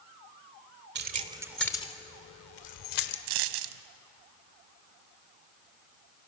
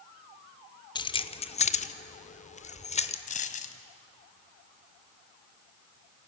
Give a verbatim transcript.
(no speech)